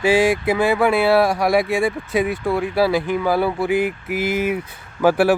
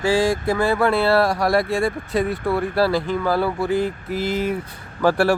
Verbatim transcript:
ਤੇ ਕਿਵੇਂ ਬਣਿਆ, ਹਾਲਾਂਕਿ ਇਹਦੇ ਪਿੱਛੇ ਦੀ ਸਟੋਰੀ ਤਾਂ ਨਹੀਂ ਮਾਲੂਮ ਪੂਰੀ ਕੀ ਮਤਲਬ